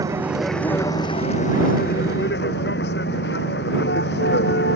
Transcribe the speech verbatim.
(no speech)